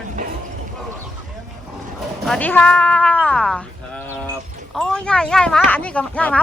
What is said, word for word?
สวัสดีค่ะครับโอ้ยง่ายง่ายมาอันนี้ก็ง่ายมา